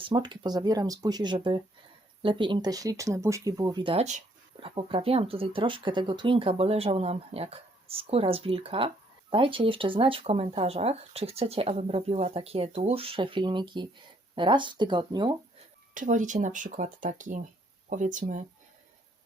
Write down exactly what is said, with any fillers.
Smoczki pozawieram z buzi, żeby lepiej im te śliczne buźki było widać. A poprawiłam tutaj troszkę tego Twinka, bo leżał nam jak skóra z wilka. Dajcie jeszcze znać w komentarzach, czy chcecie, abym robiła takie dłuższe filmiki raz w tygodniu, czy wolicie na przykład taki, powiedzmy,